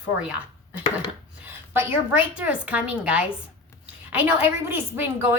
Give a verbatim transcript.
for ya. But your breakthrough is coming, guys. I know everybody's been going